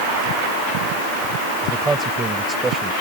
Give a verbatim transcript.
The concentrated expression.